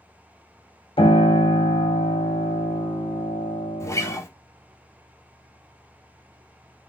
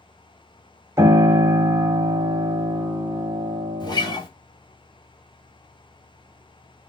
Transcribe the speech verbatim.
(no speech)